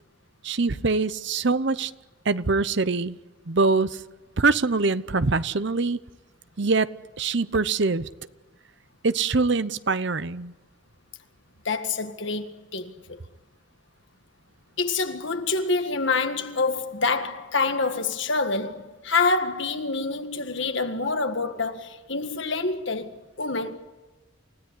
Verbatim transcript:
She faced so much adversity, both personally and professionally, yet she persevered. It's truly inspiring. That's a great takeaway. It's a good to be reminded of that kind of a struggle. I have been meaning to read a more about the influential woman